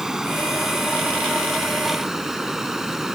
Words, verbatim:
(no speech)